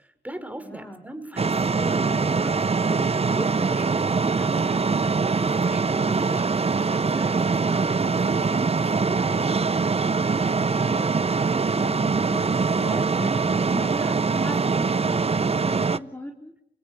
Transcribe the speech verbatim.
Bleibe Ja. aufmerksam, falls auch Außenstehende etwas anderes sehen oder Spuren von Aktivität feststellen. Vergleiche Fotos mit echten Beschreibungen oder prüfe Hinweise auf Karten. Gibt es Signale, die besonders auffällig sein sollten?